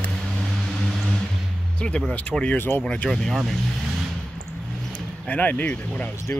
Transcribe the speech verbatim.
That's what I did when I was twenty years old when I joined the Army. And I knew that what I was doing